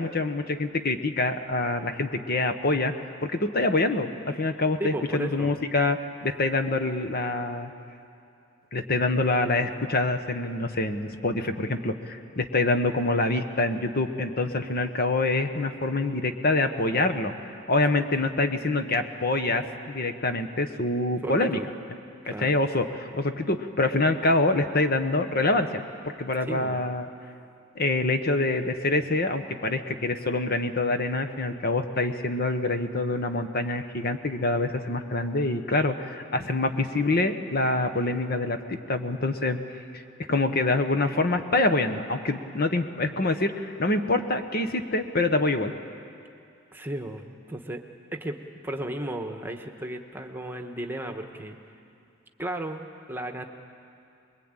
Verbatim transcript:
mucha, mucha gente critica a la gente que apoya, porque tú estás apoyando. Al fin y al cabo, Sí, estás pues por escuchando su eso. música, le estás dando el- la, le estáis dando la- las escuchadas en, no sé, en Spotify, por ejemplo, le estáis dando como la vista en YouTube, entonces al fin y al cabo es una forma indirecta de apoyarlo. Obviamente no estáis diciendo que apoyas directamente su Su polémica, actitud. ¿cachai? Claro. O su, o su actitud, pero al fin y al cabo le estáis dando relevancia, porque para Sí, pues. la, el hecho de, de ser ese, aunque parezca que eres solo un granito de arena, al fin y al cabo estáis siendo el granito de una montaña gigante que cada vez se hace más grande y claro, hacen más visible la polémica del artista. Pues, entonces, es como que de alguna forma estáis apoyando, aunque no te, im- es como decir, no me importa qué hiciste, pero te apoyo igual. Sí, po. Entonces, es que por eso mismo, ahí siento que está como el dilema, porque, claro, la,